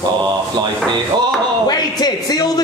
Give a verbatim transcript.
Oh, like it. Oh! Wait it! See all the